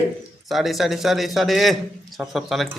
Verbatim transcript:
Sadi, Sadi, Sadi, Sadi. Sop, sop, sana.